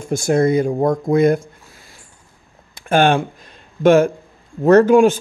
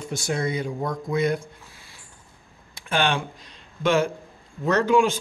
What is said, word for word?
surface area to work with. Um, but we're going to